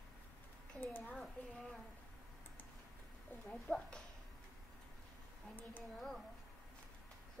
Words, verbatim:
cut it out in my book. I need it all. So